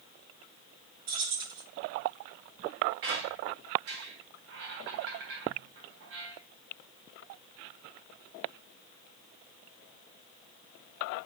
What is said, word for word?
(no speech)